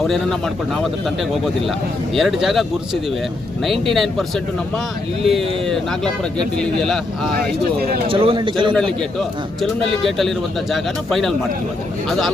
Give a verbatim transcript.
ಅವ್ರೇನನ್ನ ಮಾಡ್ಕೊಂಡು ನಾವು ಅದ್ರ ತಂಟೆಗೆ ಹೋಗೋದಿಲ್ಲ. ಎರಡು ಜಾಗ ಗುರುತಿಸಿದ್ದೀವಿ. ನೈಂಟಿ ನೈನ್ ಪರ್ಸೆಂಟು ನಮ್ಮ ಇಲ್ಲಿ ನಾಗಲಾಪುರ ಗೇಟ್ ಇಲ್ಲಿ ಇದೆಯಲ್ಲ, ಇದು ಚಲುವನಹಳ್ಳಿ ಚಲುವನಹಳ್ಳಿ ಗೇಟು ಚಲುವನಹಳ್ಳಿ ಗೇಟಲ್ಲಿರುವಂಥ ಜಾಗನ ಫೈನಲ್ ಮಾಡ್ತೀವಿ. ಅದು ಅದು